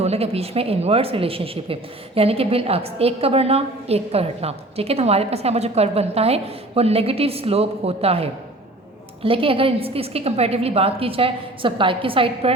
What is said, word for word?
दोनों के बीच में इन्वर्स रिलेशनशिप है, यानी कि बिलअक्स एक का बढ़ना एक का घटना। ठीक है, तो हमारे पास यहाँ पर जो कर्व बनता है वो नेगेटिव स्लोप होता है। लेकिन अगर इसकी इसकी कंपैरेटिवली बात की जाए सप्लाई की साइड पर